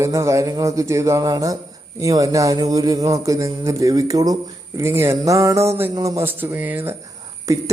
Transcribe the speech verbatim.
എന്ന കാര്യങ്ങളൊക്കെ ചെയ്താലാണ് ഈ വന്ന ആനുകൂല്യങ്ങളൊക്കെ നിങ്ങൾക്ക് ലഭിക്കുള്ളൂ. ഇല്ലെങ്കിൽ എന്നാണോ നിങ്ങൾ മസ്റ്ററിങ് ചെയ്യുന്നത് പിറ്റേ